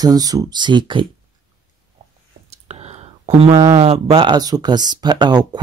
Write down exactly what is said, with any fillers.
san su sai kai, kuma ba a so ka faɗa wa